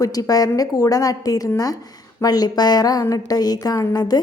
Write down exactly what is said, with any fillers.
കുറ്റിപ്പയറിൻ്റെ കൂടെ നട്ടിരുന്ന വള്ളിപ്പയറാണ് കേട്ടോ ഈ കാണുന്നത്.